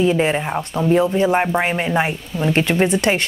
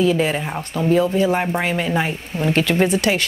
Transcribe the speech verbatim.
your daddy house. Don't be over here like Brahma at night. You want to get your visitation.